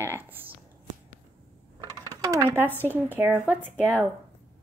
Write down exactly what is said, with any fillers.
minutes. Alright, that's taken care of. Let's go.